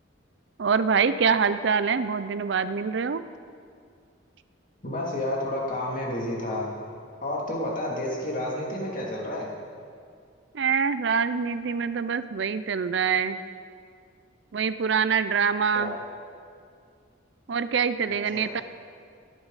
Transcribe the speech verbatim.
और भाई क्या हाल चाल है? बहुत दिनों बाद मिल रहे हो। बस यार थोड़ा काम में बिजी था। और तू बता, देश की राजनीति में क्या चल रहा है? ए, राजनीति में तो बस वही चल रहा है। वही पुराना ड्रामा। क्या? और क्या ही चलेगा? अच्छा। नेता